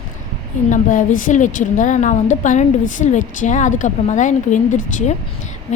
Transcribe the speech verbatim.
நம்ம விசில் வச்சுருந்தோம். நான் வந்து பன்னெண்டு விசில் வச்சேன். அதுக்கப்புறமா தான் எனக்கு வெந்துருச்சு.